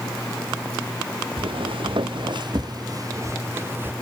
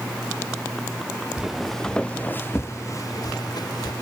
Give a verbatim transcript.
(no speech)